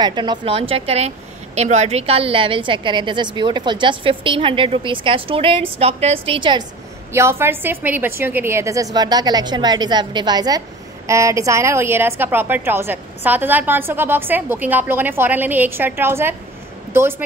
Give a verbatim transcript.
Pattern of lawn check करें, embroidery का level check करें, this is beautiful. Just fifteen hundred rupees का। Students, doctors, teachers, ये offer सिर्फ मेरी बच्चियों के लिए है। This is Warda collection bye divisor designer और ये रहा इसका प्रॉपर ट्राउज़र। सात हज़ार पाँच सौ का बॉक्स है। बुकिंग आप लोगों ने फ़ौरन लेनी, एक शर्ट ट्राउज़र, दो इसमें